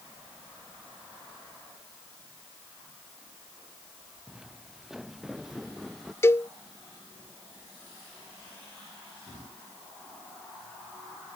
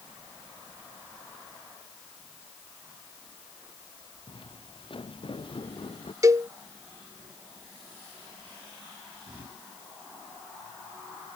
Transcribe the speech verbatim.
(no speech)